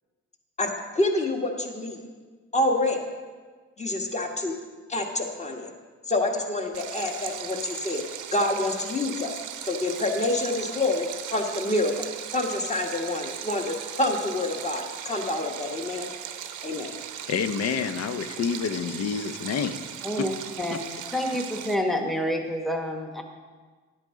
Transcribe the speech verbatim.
I've given you what you need already. You just got to act upon it. So I just wanted to add that to what you said. God wants to use us. So the impregnation of his glory comes to miracles, comes to signs and wonders, wonders, comes the word of God, comes all of that. Amen. Amen. Amen. I receive it in Jesus' name. Amen. Thank you for saying that, Mary, because um